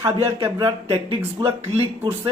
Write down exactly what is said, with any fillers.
হাবিয়ার ক্যামেরার টেকনিক্সগুলো ক্লিক করছে